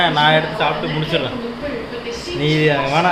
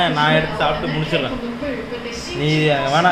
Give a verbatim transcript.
நான் எடுத்து சாப்பிட்டு முடிச்சிடுறேன். நீ வேணாம்.